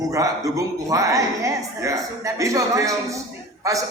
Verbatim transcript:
Buga, Dugong Buhay. Ah, yes, yeah. So that was Viva Films has